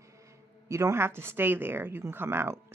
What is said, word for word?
You don't have to stay there. You can come out.